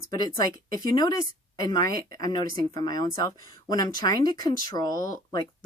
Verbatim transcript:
But it's like, if you notice in my, I'm noticing from my own self, when I'm trying to control like